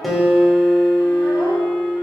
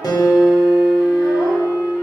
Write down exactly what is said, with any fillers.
(no speech)